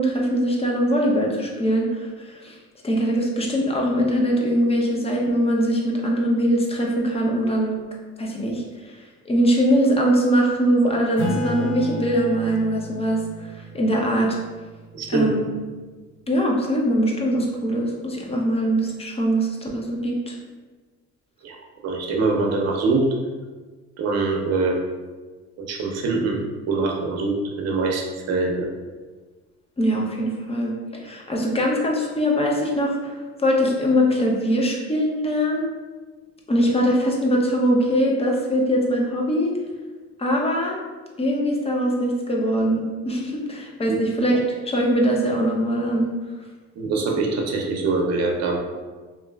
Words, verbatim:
treffen sich dann, um Volleyball zu spielen. Ich denke, da gibt's bestimmt auch im Internet irgendwelche Seiten, wo man sich mit anderen Mädels treffen kann, um dann, weiß ich nicht, irgendwie 'n schönen Mädelsabend zu machen, wo alle dann zusammen irgendwelche Bilder malen oder so was in der Art. Stimmt. Ähm, ja, findet man bestimmt was Cooles. Muss ich einfach mal 'n bisschen schauen, was es da so gibt. Ja, aber ich denke mal, wenn man danach sucht, dann, äh, wird man schon finden, wonach man sucht in den meisten Fällen, ne? Ja, auf jeden Fall. Also, ganz, ganz früher, weiß ich noch, wollte ich immer Klavier spielen lernen und ich war der festen Überzeugung: „Okay, das wird jetzt mein Hobby“, aber irgendwie ist daraus nichts geworden. Weiß nicht, vielleicht schaue ich mir das ja auch noch mal an. Das habe ich tatsächlich sogar gelernt, da